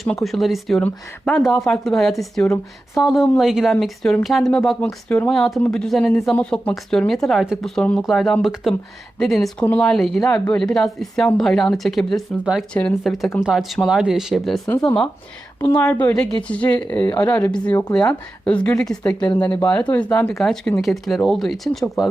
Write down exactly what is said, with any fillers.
koşulları istiyorum. Ben daha farklı bir hayat istiyorum. Sağlığımla ilgilenmek istiyorum. Kendime bakmak istiyorum. Hayatımı bir düzene, nizama sokmak istiyorum. Yeter artık bu sorumluluklardan bıktım dediğiniz konularla ilgili abi böyle biraz isyan bayrağını çekebilirsiniz. Belki çevrenizde bir takım tartışmalar da yaşayabilirsiniz ama bunlar böyle geçici, ara ara bizi yoklayan özgürlük isteklerinden ibaret. O yüzden birkaç günlük etkileri olduğu için çok fazla